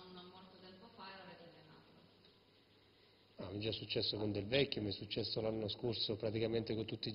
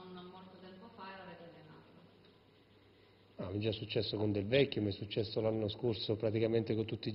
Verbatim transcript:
Una morto tempo fa e l'avete allenato? No, mi è già successo con Del Vecchio, mi è successo l'anno scorso praticamente con tutti i